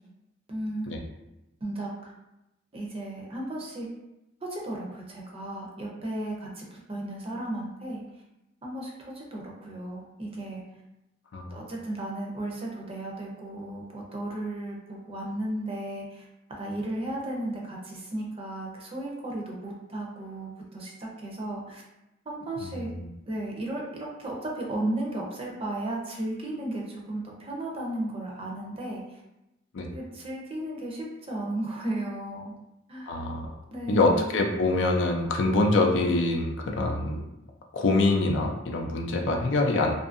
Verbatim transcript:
네. 정작 이제 한 번씩 터지더라고요. 제가 옆에 같이 붙어 있는 사람한테 한 번씩 터지더라고요. 이게 어쨌든 나는 월세도 내야 되고 뭐 너를 보고 왔는데 아 나 일을 해야 되는데 같이 있으니까 그 소일거리도 못 하고부터 시작해서 한 번씩 음. 네 이럴 이렇게 어차피 얻는 게 없을 바에야 즐기는 게 조금 더 편하다는 걸 아는데 네. 그 즐기는 게 쉽지 않은 거예요. 아. 이게 네. 어떻게 보면은 근본적인 그런 고민이나 이런 문제가 해결이 안